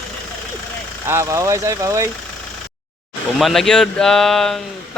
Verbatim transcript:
Ah, pauwi, say, pauwi. Human na gyud ang